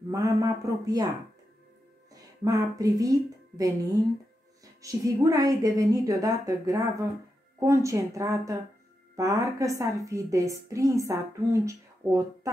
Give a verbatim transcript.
m-am apropiat. M-a privit venind și figura ei devenit deodată gravă, concentrată, parcă s-ar fi desprins atunci o